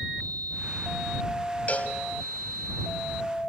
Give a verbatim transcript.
(no speech)